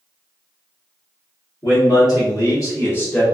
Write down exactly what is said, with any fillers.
When Munting leaves, he is stepped